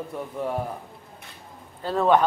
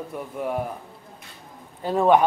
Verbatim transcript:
of uh,